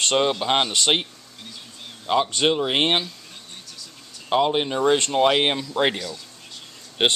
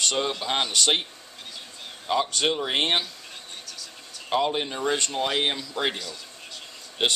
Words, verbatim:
sub behind the seat, auxiliary in, all in the original A M radio.